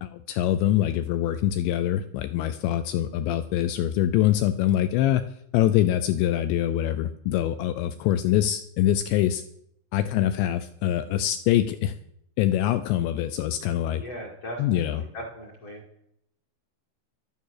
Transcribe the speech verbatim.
I'll tell them, like, if we're working together, like, my thoughts a about this, or if they're doing something, I'm like, "Eh, I don't think that's a good idea," or whatever. Though, o of course, in this in this case, I kind of have a a stake in the outcome of it, so it's kinda like, Yeah, you know definitely, definitely.